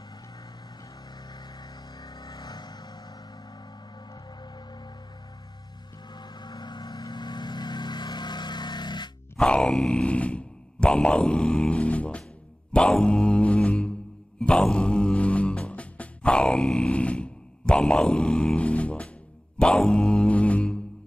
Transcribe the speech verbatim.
Um, bum, bum, bum, bum, um, bum, bum, bum.